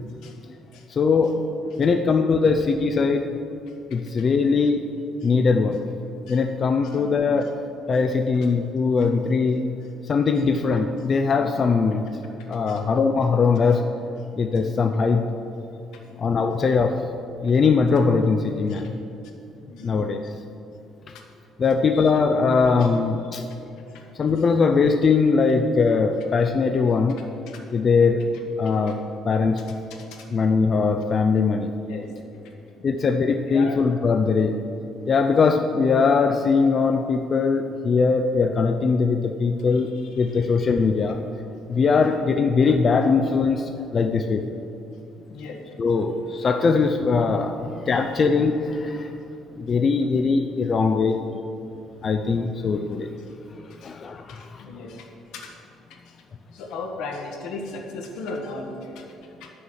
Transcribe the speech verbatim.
So when it come to the city side, it's really needed one. When it come to the tier city two and three, something different. They have some uh, aroma around us with uh, some hype on outside of any metropolitan city, man. Nowadays, the people are um, some people are wasting like uh, passionate one with their uh, parents' money or family money. Yes, it's a very painful for the day. Yeah, because we are seeing on people here, we are connecting the- with the people with the social media. We are getting very bad influence like this way. So success is uh, capturing very very wrong way. I think so today. Yes. So our prime minister is successful or not?